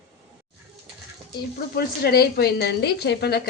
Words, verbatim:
ఇప్పుడు పులుసు రెడీ అయిపోయిందండి. చేపల